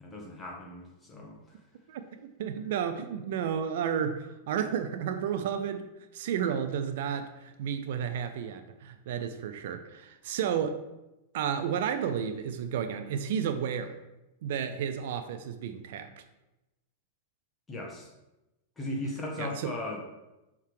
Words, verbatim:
That doesn't happen, so. no, no, our, our, our beloved Cyril does not meet with a happy end. That is for sure. So uh, what I believe is going on is he's aware that his office is being tapped. Yes. Because he, he sets yeah, up so, uh,